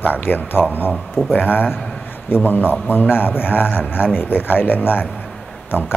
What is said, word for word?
ปากเลี้ยงทองห้องผู้ไปหาอยู่เมืองนอกเมืองหน้าไปหาหันหาหนีไปขายแรงงานต้อง